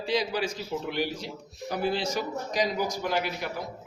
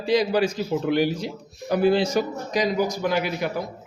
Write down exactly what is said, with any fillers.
एक बार इसकी फोटो ले लीजिए। अभी मैं इसको कैन बॉक्स बना के दिखाता हूँ।